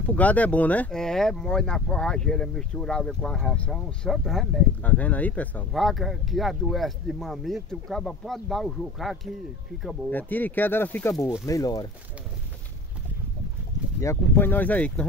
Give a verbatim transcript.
O gado é bom, né? É, moe na forrageira misturada com a ração, um santo remédio. Tá vendo aí, pessoal? Vaca que adoece de mamita, o cara pode dar o jucá que fica boa. É tiro e queda, ela fica boa, melhora. É. E acompanhe nós aí. Que nós